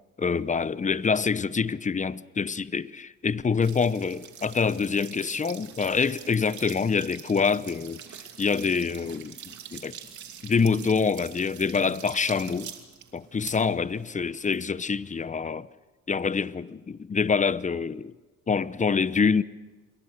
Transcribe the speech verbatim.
euh, bah, les places exotiques que tu viens de citer. Et pour répondre à ta deuxième question, bah, ex exactement, il y a des quads, euh, il y a des, euh, des motos, on va dire, des balades par chameau. Donc tout ça, on va dire, c'est exotique. Il y a, il y a, on va dire, des balades euh, dans, dans les dunes.